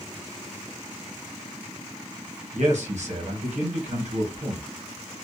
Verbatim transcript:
Yes, he said, I'm beginning to come to a point.